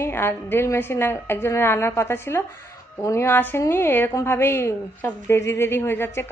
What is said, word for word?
আর drill machine একজনের আনার কথা ছিল, উনিও আসেননি। এরকমভাবেই সব দেরি দেরি হয়ে যাচ্ছে।